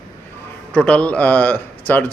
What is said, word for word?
total চার